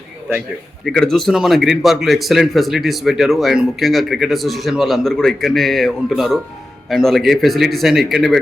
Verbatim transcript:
Thank you. ఇక్కడ చూస్తున్న మన గ్రీన్ పార్క్లో ఎక్సలెంట్ ఫెసిలిటీస్ పెట్టారు అండ్ ముఖ్యంగా క్రికెట్ అసోసియేషన్ వాళ్ళందరూ కూడా ఇక్కడనే ఉంటున్నారు అండ్ వాళ్ళకి ఏ ఫెసిలిటీస్ అయినా ఇక్కడనే